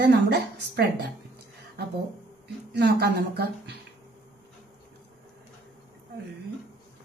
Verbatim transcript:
ഇത് നമ്മുടെ സ്പ്രെഡ്. അപ്പോൾ നോക്കാം നമുക്ക്.